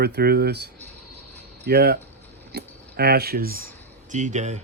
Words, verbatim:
Through this. Yeah, Ashes D-Day.